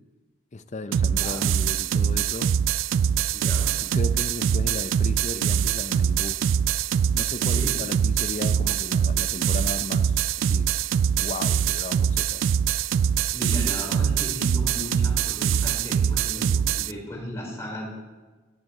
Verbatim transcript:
esta de los androides y todo eso. Ya. Creo que después de la de Freezer y antes la de Naibú. No sé cuál sí. Para ti sería como que la, la temporada más sí, wow, que le vamos a hacer. Mira, la verdad es que he visto muchas cosas que después de, después de la saga